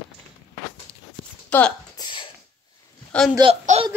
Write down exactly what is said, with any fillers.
But on the other